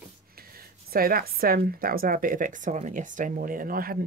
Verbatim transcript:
So that's um, that was our bit of excitement yesterday morning, and I hadn't